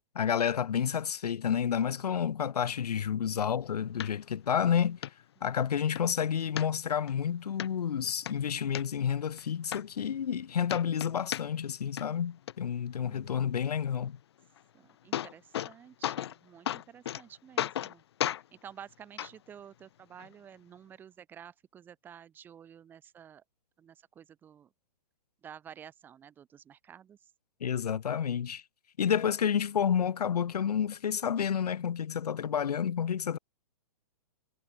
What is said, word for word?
A galera tá bem satisfeita, né? Ainda mais com, com a taxa de juros alta do jeito que tá, né? Acaba que a gente consegue mostrar muitos investimentos em renda fixa que rentabiliza bastante, assim, sabe? Tem um, tem um retorno bem legal. Interessante, muito interessante mesmo. Então, basicamente, teu teu trabalho é números, é gráficos, é estar de olho nessa nessa coisa do da variação, né, do dos mercados? Exatamente. E depois que a gente formou, acabou que eu não fiquei sabendo, né, com o que que você tá trabalhando, com o que que você